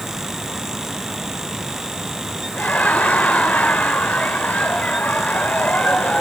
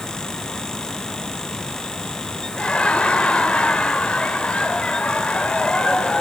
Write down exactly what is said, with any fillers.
(no speech)